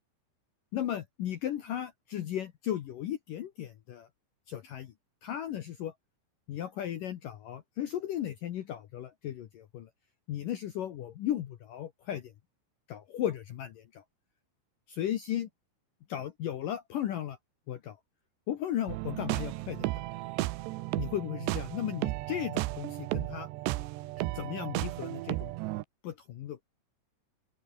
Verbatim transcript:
那么你跟他之间就有一点点的小差异。他呢是说你要快一点找，说不定哪天你找着了，这就结婚了。你呢是说我用不着快点找，或者是慢点找，随心找，有了碰上了我找，不碰上我干嘛要快点找？你会不会是这样？那么你这种东西跟他怎么样弥合呢？这种不同的